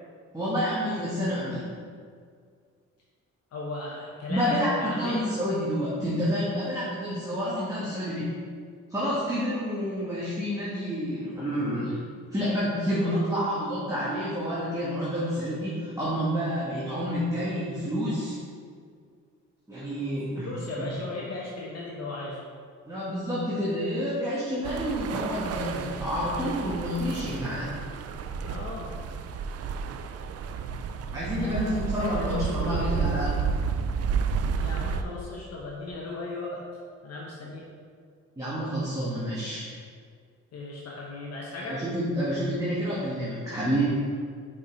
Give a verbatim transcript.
والله يا عمي تحسها نعمة. هو بقى كلامك بيلعب في الدوري منطقي. السعودي دلوقتي، انت فاهم، بقى بيلعب في الدوري السعودي، هو راح الدوري السعودي ليه؟ خلاص كبر ومبقاش فيه نادي، م- في لعيبه كتير بتطلع متوقع عليه، فهو قال لك ايه، انا اروح الدوري السعودي اضمن بقى بقيت عمر الجاي الفلوس يعني. فلوس يا باشا، ويرجع يشتري النادي اللي هو عايزه. لا بالظبط كده، يرجع يشتري النادي ويقعد على طول ومفيش معاه. اه. عايزين نبقى ننزل نتفرج على الماتش مع بعض كده على القهوة. يا عم خلاص قشطة، بديني الو اي وقت، انا قاعد مستنيك. يا عم خلصانه ماشي. قشطة حبيبي، عايز حاجة؟ اشوف اشوف الدنيا كده واكلمك حبيبي.